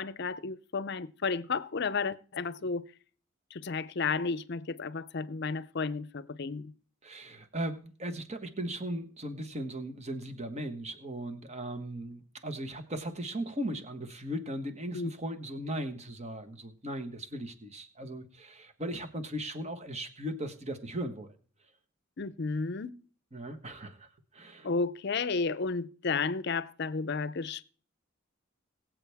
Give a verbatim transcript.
grad ü vor mein vor den Kopf oder war das einfach so total klar: „Ne, ich möchte jetzt einfach Zeit mit meiner Freundin verbringen?“ Ähm, also, ich glaube, ich bin schon so 'n bisschen so 'n sensibler Mensch und, ähm, also, ich habe das hat sich schon komisch angefühlt, dann den engsten Mhm. Freunden so „Nein“ zu sagen, so: „Nein, das will ich nicht.“ Also, weil ich habe natürlich schon auch erspürt, dass die das nicht hören wollen. Mhm. Ja. Okay, und dann gab's darüber Gesch